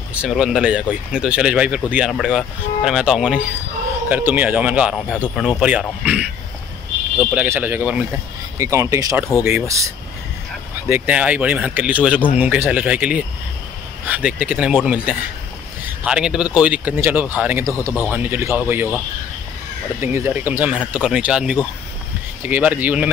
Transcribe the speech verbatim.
इससे मेरे को अंदर ले जाए कोई, नहीं तो शैलेश भाई फिर खुद ही आना पड़ेगा। अरे मैं तो आऊँगा नहीं, अरे तुम ही आ जाओ, मैं आ रहा हूँ, मैं तो ऊपर ऊपर ही आ रहा हूँ। तो ऊपर आके शैलेश भाई के ऊपर मिलते हैं कि काउंटिंग स्टार्ट हो गई। बस देखते हैं, आई बड़ी मेहनत कर ली सुबह से घूम घूम के शैलेश भाई के लिए, देखते हैं कितने वोट मिलते हैं। हारेंगे तो कोई दिक्कत नहीं, चलो हारेंगे तो हो तो भगवान ने जो लिखा होगा वही होगा। और थिंग इज यार कम से कम मेहनत तो करनी चाहिए आदमी को, क्योंकि एक बार जीवन में